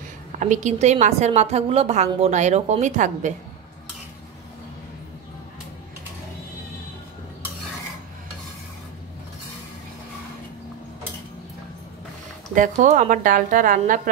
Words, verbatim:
আমি কিন্তু এই মাছের মাথাগুলো ভাঙবো না, এরকমই থাকবে। দেখো আমার ডালটা রান্না